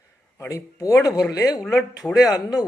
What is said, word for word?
आणि पोट भरले, उलट थोडे अन्न